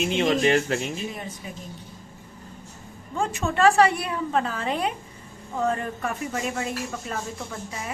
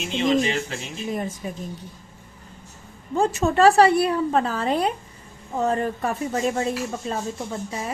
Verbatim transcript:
तीन और लेयर्स लगेंगी लेयर्स लगेंगी बहुत छोटा सा ये हम बना रहे हैं और काफी बड़े बड़े ये बकलावे तो बनता है।